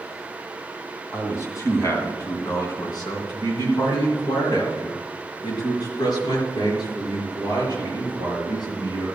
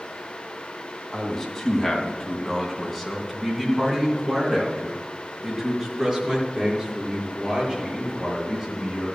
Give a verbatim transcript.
I was too happy to acknowledge myself to be the party inquired after, and to express my thanks for the obliging inquiries of the